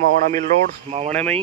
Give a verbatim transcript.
मावना mill road मावने में ही।